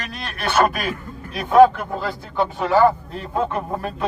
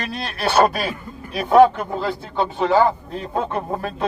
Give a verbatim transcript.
et soudés. Il faut que vous restiez comme cela et il faut que vous mainteniez